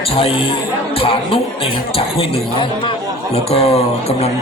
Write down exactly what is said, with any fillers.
ชัยขานุนะครับจากห้วยเหนือแล้วก็กำลัง